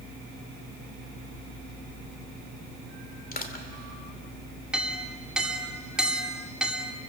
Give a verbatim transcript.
(no speech)